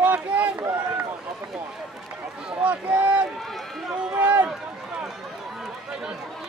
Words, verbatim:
Walk in! Walk in! Keep moving!